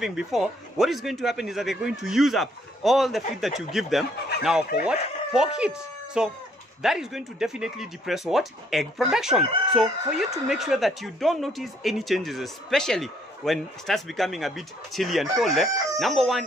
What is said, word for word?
Before, what is going to happen is that they're going to use up all the feed that you give them. Now for what? For heat. So that is going to definitely depress what? Egg production. So for you to make sure that you don't notice any changes, especially when it starts becoming a bit chilly and cold, eh? Number one,